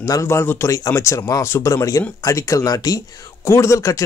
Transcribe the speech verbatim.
நல்வாழ்வுத்துறை அமைச்சர் மா சுப்பிரமணியன் அடிக்கல் நாட்டி கூடுதல் கட்டிட